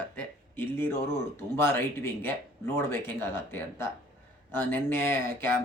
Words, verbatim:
ಇಲ್ಲಿರೋರು ತುಂಬ ರೈಟ್ ವಿಂಗೆ, ನೋಡ್ಬೇಕು ಹೆಂಗಾಗತ್ತೆ ಅಂತ. ನಿನ್ನೆ ಕ್ಯಾಮ್